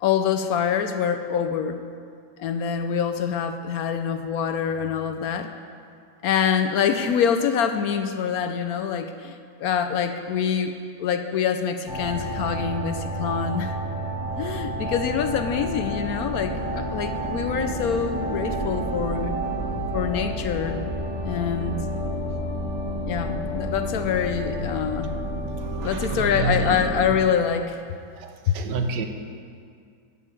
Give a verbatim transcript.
all those fires were over, and then we also have had enough water and all of that. And like we also have memes for that, you know, like uh, like we like we as Mexicans hugging the cyclone because it was amazing, you know, like like we were so grateful for for nature. And yeah, that's a very uh, that's a story I, I, I really like. Okay.